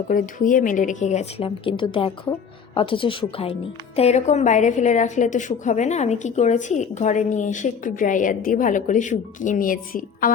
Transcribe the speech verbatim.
করে ধুয়ে মেলে রেখে গেছিলাম, কিন্তু দেখো অথচ শুকায়নি। তাই এরকম বাইরে ফেলে রাখলে তো শুকাবে না। আমি কি করেছি, ঘরে নিয়ে এসে একটু ড্রায়ার দিয়ে ভালো করে শুকিয়ে নিয়েছি।